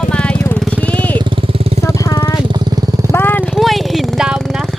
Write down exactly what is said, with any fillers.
มาอยู่ที่สะพานบ้านห้วยหินดำนะคะ